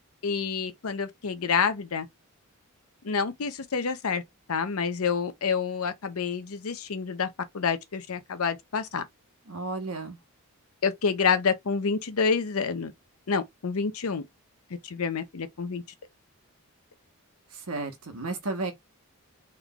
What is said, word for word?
E quando eu fiquei grávida, não que isso seja certo, tá, mas eu eu acabei desistindo da faculdade que eu tinha acabado de passar. Olha. Eu fiquei grávida com vinte e dois anos. Não, com vinte e um. Eu tive a minha filha com vinte e dois. Certo, mas tá vendo